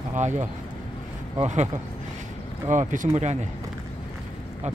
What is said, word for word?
아, 이거 어, 어 비스무리하네. 아,